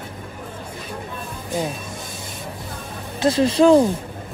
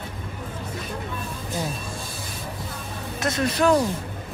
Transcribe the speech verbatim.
Oh, das ist so.